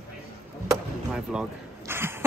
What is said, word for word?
My vlog.